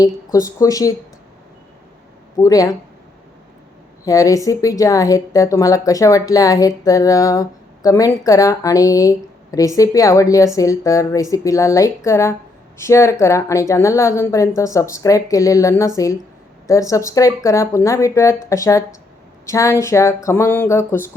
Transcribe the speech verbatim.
खुसखुशीत पुऱ्या. ह्या रेसिपी ज्या आहेत त्या तुम्हाला कशा वाटल्या आहेत तर कमेंट करा आणि रेसिपी आवडली असेल तर रेसिपीला लाईक करा, शेअर करा आणि चॅनलला अजूनपर्यंत सबस्क्राईब केलेलं नसेल तर सबस्क्राईब करा. पुन्हा भेटूयात अशाच छानशा खमंग खुसखुशीत